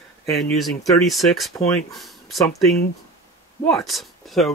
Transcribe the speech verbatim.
and using thirty-six point something watts. So